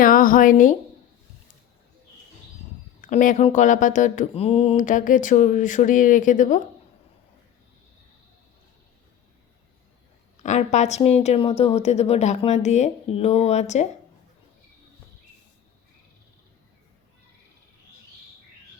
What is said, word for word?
নেওয়া হয়নি। আমি এখন কলা পাতাটাকে সরিয়ে রেখে দেব আর পাঁচ মিনিটের মতো হতে দেব ঢাকনা দিয়ে লো আছে।